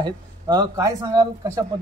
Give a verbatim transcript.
आहेत. काय सांगाल, कशा